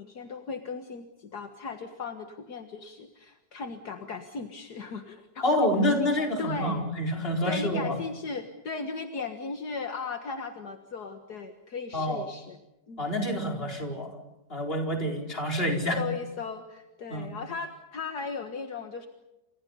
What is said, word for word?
每天都会更新几道菜，就放一个图片，就是看你感不感兴趣。然后哦，那那这个很棒，对很很合对，适我。你感兴趣，对你就可以点进去啊，看他怎么做，对，可以试一哦，试。啊，嗯。那这个很合适我，啊，我我得尝试一下。搜一搜，对，然后嗯。它它还有那种就是